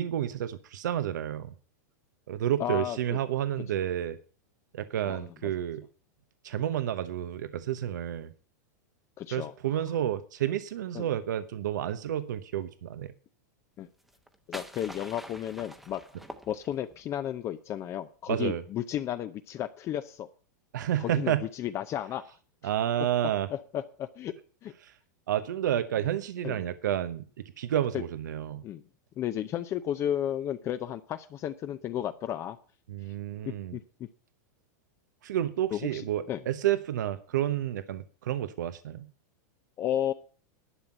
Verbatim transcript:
주인공이 살짝 좀 불쌍하잖아요. 노력도 아, 열심히 그, 하고 그치. 하는데 약간 아, 맞아, 맞아. 그 잘못 만나가지고 약간 스승을 그래서 그쵸. 보면서 응, 재밌으면서 약간 좀 너무 안쓰러웠던 기억이 좀 나네요. 응. 그래서 그 영화 보면은 막 네. 뭐 손에 피 나는 거 있잖아요. 거기 맞아요. 물집 나는 위치가 틀렸어. 거기는 물집이 나지 않아. 아, 아, 좀 더 약간 응. 현실이랑 약간 이렇게 비교하면서 그, 보셨네요. 음. 근데 이제 현실 고증은 그래도 한 팔십 퍼센트는 된 것 같더라. 음, 혹시 그럼 또 그 혹시 혹시, 뭐 네. 에스에프나 그런 약간 그런 거 좋아하시나요? 어,